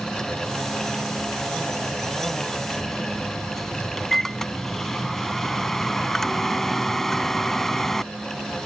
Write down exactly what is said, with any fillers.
(no speech)